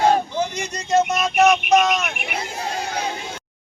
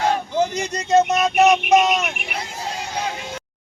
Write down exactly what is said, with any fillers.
मोदी जी के मातम पर